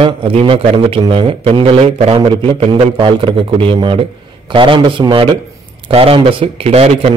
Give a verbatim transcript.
அதிகமாக கறந்துட்டு இருந்தாங்க. பெண்களே பராமரிப்பில் பெண்கள் பால் கறக்கக்கூடிய மாடு காராம்பசு மாடு. காராம்பசு கிடாரி கண்ணு